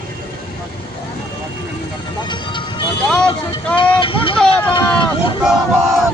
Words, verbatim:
ਪੰਜਾਬ ਸਰਕਾਰ ਮੁਰਦਾਬਾਦ ਮੁਰਦਾਬਾਦ।